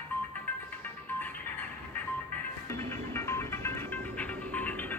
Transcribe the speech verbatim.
(no speech)